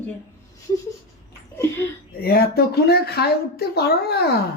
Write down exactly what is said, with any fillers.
এতক্ষণে খায় উঠতে পারো না।